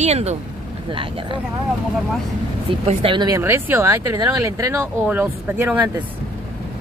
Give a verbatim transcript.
Viendo la gran. Sí, pues está viendo bien recio. Ay, ¿terminaron el entreno o lo suspendieron antes?